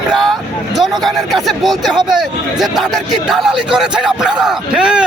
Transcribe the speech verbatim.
আমরা জনগণের কাছে বলতে হবে যে তাদের কি দালালি করেছেন আপনারা।